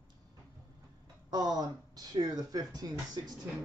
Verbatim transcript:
on to the fifteen sixteen